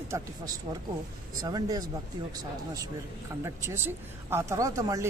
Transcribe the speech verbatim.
thirty first వరకు seven days భక్తి యోగ సాధన Shibir conduct చేసి ఆ తర్వాత మళ్ళీ